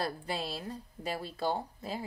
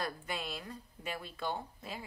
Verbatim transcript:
vein. There we go. There